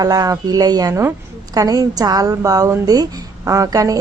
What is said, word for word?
అలా ఫీల్ అయ్యాను. కానీ చాలా బాగుంది. కానీ